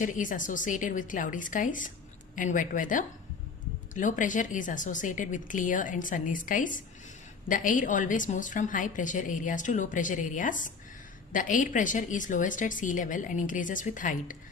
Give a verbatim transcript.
is associated with cloudy skies and wet weather. Low pressure is associated with clear and sunny skies. The air always moves from high pressure areas to low pressure areas. The air pressure is lowest at sea level and increases with height.